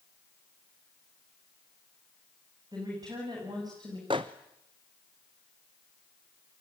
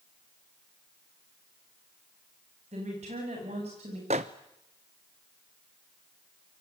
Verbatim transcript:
Then return at once to me.